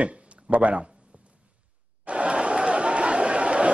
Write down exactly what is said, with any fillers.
Bye-bye now.